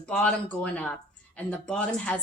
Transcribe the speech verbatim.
bottom going up, and the bottom has